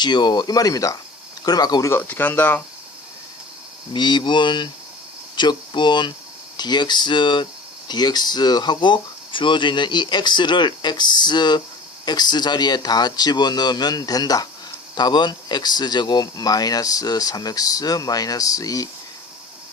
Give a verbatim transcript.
지요 이 말입니다. 그럼 아까 우리가 어떻게 한다? 미분, 적분, dx, dx하고 주어져 있는 이 x를 x, x 자리에 다 집어넣으면 된다. 답은 x제곱 마이너스 삼 엑스 마이너스 이